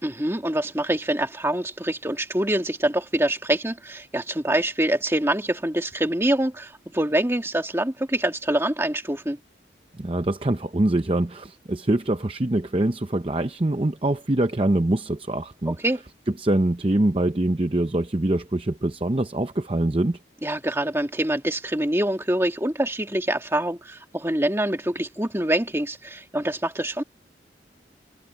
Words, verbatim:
Mhm. Und was mache ich, wenn Erfahrungsberichte und Studien sich dann doch widersprechen? Ja, zum Beispiel erzählen manche von Diskriminierung, obwohl Rankings das Land wirklich als tolerant einstufen. Ja, das kann verunsichern. Es hilft da, verschiedene Quellen zu vergleichen und auf wiederkehrende Muster zu achten. Okay. Gibt es denn Themen, bei denen dir, dir solche Widersprüche besonders aufgefallen sind? Ja, gerade beim Thema Diskriminierung höre ich unterschiedliche Erfahrungen, auch in Ländern mit wirklich guten Rankings. Ja, und das macht es schon